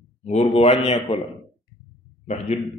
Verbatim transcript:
nguur gu wàññeeku la ndax judd